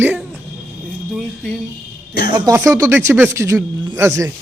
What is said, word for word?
দুই তিন পাশেও তো দেখছি বেশ কিছু আছে।